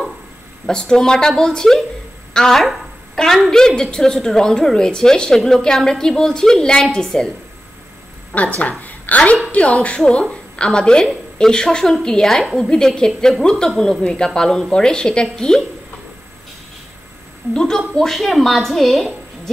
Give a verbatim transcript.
বা স্টোমাটা বলছি, আর কাণ্ডের যে ছোট ছোট রন্ধ্র রয়েছে সেগুলোকে আমরা কি বলছি? ল্যান্টিসেল। আচ্ছা, আরেকটি অংশ আমাদের এই শ্বসন ক্রিয়ায় উদ্ভিদের ক্ষেত্রে গুরুত্বপূর্ণ ভূমিকা পালন করে, সেটা কি? দুটো কোষের মাঝে